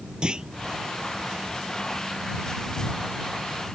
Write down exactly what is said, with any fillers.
(no speech)